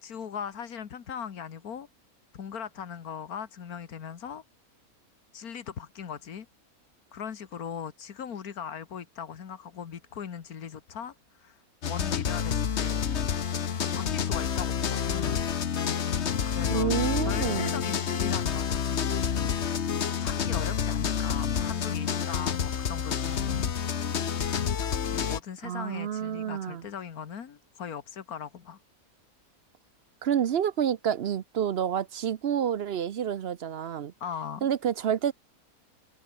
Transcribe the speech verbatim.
지구가 사실은 평평한 게 아니고 동그랗다는 거가 증명이 되면서 진리도 바뀐 거지. 그런 식으로 지금 우리가 알고 있다고 생각하고 믿고 있는 진리조차 먼 미래가 됐을 때 바뀔 수가 있다고 보거든요. 그래서 절대적인 진리라는 것은 찾기 어렵지 않을까. 한쪽에 있다. 뭐 그 정도지. 모든 세상의 아. 진리가 절대적인 거는 거의 없을 거라고 봐. 그런데 생각해보니까 이 또 너가 지구를 예시로 들었잖아. 어. 근데 그 절대